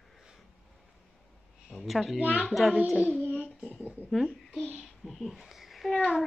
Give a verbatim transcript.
चल जा दे चल। हम्म